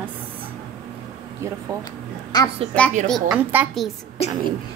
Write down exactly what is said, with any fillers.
Beautiful. I'm super beautiful. I'm thirties. I mean.